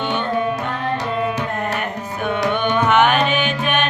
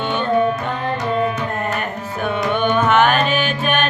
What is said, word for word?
हर जन